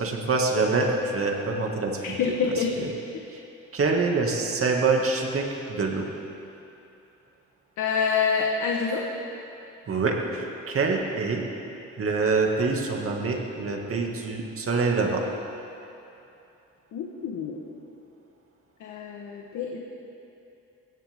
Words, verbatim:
La prochaine fois, si jamais, je vais augmenter la difficulté parce que... Quel est le symbole chimique de l'eau? Euh... H deux O? Oui. Quel est le pays surnommé le pays du soleil levant? Ouh. Euh... Pays...